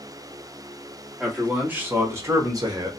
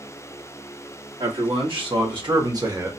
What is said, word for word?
After lunch, saw a disturbance ahead.